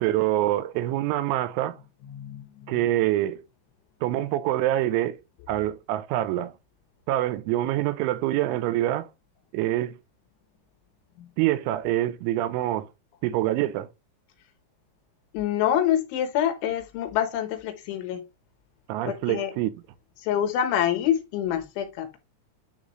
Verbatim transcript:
pero es una masa que toma un poco de aire al asarla, ¿sabes? Yo me imagino que la tuya en realidad es tiesa, es, digamos, tipo galleta. No, no es tiesa, es bastante flexible. Ah, es flexible. Se usa maíz y maseca.